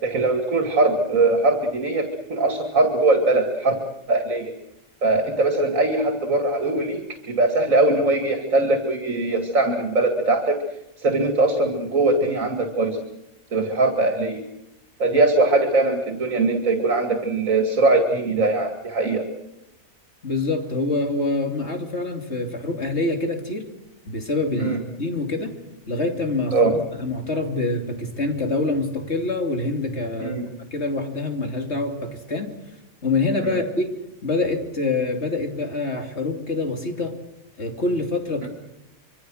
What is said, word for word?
لكن لما بتكون الحرب حرب دينيه بتكون اصلا حرب جوه البلد، حرب اهليه. فانت مثلا اي حد بره عدو ليك يبقى سهل قوي ان هو يجي يحتلك ويجي يستعمل البلد بتاعتك بسبب ان انت اصلا من جوه الدنيا عندك بايظه، تبقى في حرب اهليه. فدي اسوأ حاجه فعلا في الدنيا ان انت يكون عندك الصراع الديني ده، يعني دي حقيقه. بالظبط. هو هو هم قعدوا فعلا في في حروب اهليه كده كتير بسبب امم الدين وكده، لغايه ما خلاص اه بقى معترف بباكستان كدوله مستقله، والهند امم ك كده لوحدها وملهاش دعوه بباكستان. ومن هنا بقى امم ايه بدات بدات بقى حروب كده بسيطه، كل فتره